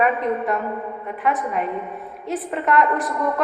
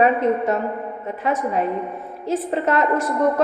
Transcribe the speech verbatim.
की उत्तम कथा सुनाई। इस प्रकार उस गोकर्ण